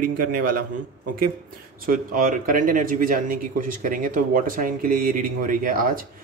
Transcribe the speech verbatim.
Reading करने वाला हूँ। ओके सो और करंट एनर्जी भी जानने की कोशिश करेंगे। तो वाटर साइन के लिए ये रीडिंग हो रही है आज।